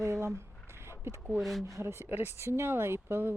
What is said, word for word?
Під корінь розчиняла і пилила.